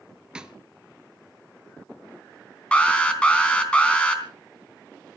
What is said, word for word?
(no speech)